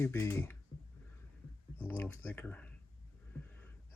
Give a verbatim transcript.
Maybe a little thicker.